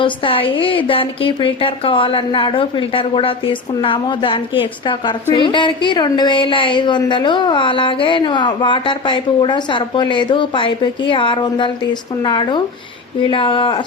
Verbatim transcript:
వస్తాయి. దానికి ఫిల్టర్ కావాలన్నాడు, ఫిల్టర్ కూడా తీసుకున్నాము. దానికి ఎక్స్ట్రా ఖర్చు. ఫిల్టర్ కి రెండు వేల ఐదు వందలు. అలాగే వాటర్ పైపు కూడా సరిపోలేదు, పైపుకి ఆరు వందలు తీసుకున్నాడు. ఇలా